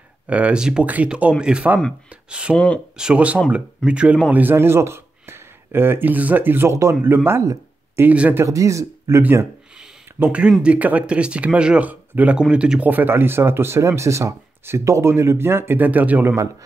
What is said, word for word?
euh, hypocrites, hommes et femmes, sont, se ressemblent mutuellement les uns les autres. Euh, ils, ils ordonnent le mal et ils interdisent le bien. Donc l'une des caractéristiques majeures de la communauté du prophète, alayhi salatu wassalam, c'est ça, c'est d'ordonner le bien et d'interdire le mal.